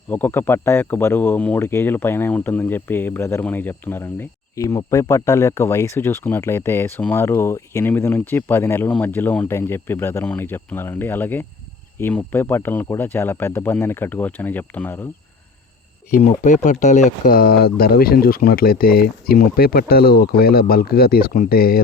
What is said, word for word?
ఒక్కొక్క పట్టా యొక్క బరువు మూడు కేజీల పైనే ఉంటుందని చెప్పి బ్రదర్ మనకి చెప్తున్నారండి. ఈ ముప్పై పట్టాల యొక్క వయసు చూసుకున్నట్లయితే సుమారు ఎనిమిది నుంచి పది నెలల మధ్యలో ఉంటాయని చెప్పి బ్రదర్ మనకి చెప్తున్నారండి. అలాగే ఈ ముప్పై పట్టాలను కూడా చాలా పెద్ద పందాన్ని కట్టుకోవచ్చు అని చెప్తున్నారు. ఈ ముప్పై పట్టాల యొక్క ధర విషయం చూసుకున్నట్లయితే ఈ ముప్పై పట్టాలు ఒకవేళ బల్క్గా తీసుకుంటే